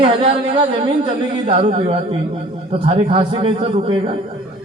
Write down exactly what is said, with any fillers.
हजार वीघा जमीन चलेगी दारू पीवाती, तो थारी खांसी कैसे रुकेगा?